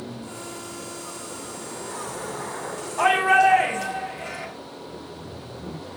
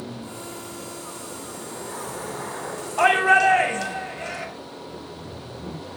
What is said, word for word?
Are you ready?